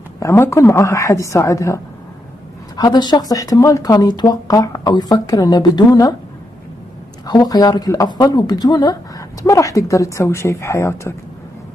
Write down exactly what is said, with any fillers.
يعني ما يكون معاها حد يساعدها. هذا الشخص احتمال كان يتوقع او يفكر انه بدونه هو خيارك الافضل، وبدونه انت ما راح تقدر تسوي شيء في حياتك.